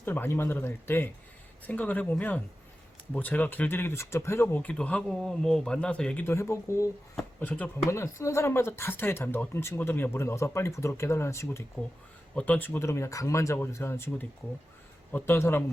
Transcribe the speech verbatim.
많이 만들어 다닐 때 생각을 해보면 뭐 제가 길들이기도 직접 해줘 보기도 하고 뭐 만나서 얘기도 해보고 뭐 저쪽 보면은 쓰는 사람마다 다 스타일이 다릅니다. 어떤 친구들은 그냥 물에 넣어서 빨리 부드럽게 해달라는 친구도 있고, 어떤 친구들은 그냥 각만 잡아주세요 하는 친구도 있고, 어떤 사람은